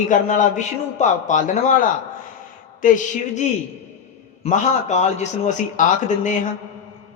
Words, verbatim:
ਕਰਨ ਵਾਲਾ ਵਿਸ਼ਨੂੰ ਭਾਵ ਪਾਲਣ ਵਾਲਾ, ਤੇ ਸ਼ਿਵ ਜੀ ਮਹਾਕਾਲ ਜਿਸ ਨੂੰ ਅਸੀਂ ਆਖ ਦਿੰਦੇ ਹਾਂ।